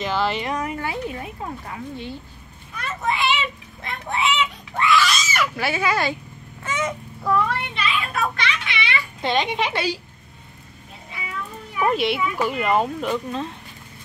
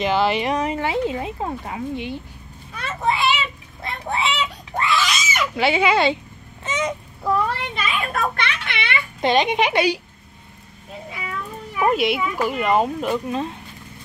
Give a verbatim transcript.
Trời ơi, lấy gì lấy con cộng gì? Con của em, con của em, của em. Lấy cái khác đi. Ừ, cô em gãy em câu cá à. Thì lấy cái khác đi. Cái nào? Có gì cũng cự lộn được nữa.